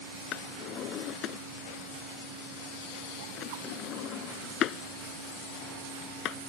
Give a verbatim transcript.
(no speech)